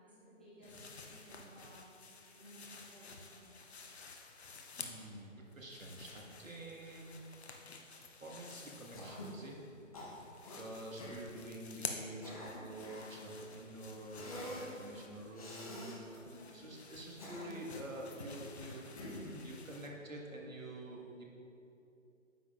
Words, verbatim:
Mhmm, questions. I think for me it's the connection sih, because we're doing meetings outdoors or indoors, air conditioner room. This is this is really uh you you you connected and you you